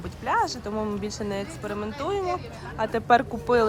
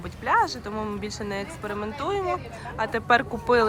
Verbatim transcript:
пляжі, тому ми більше не експериментуємо. А тепер купили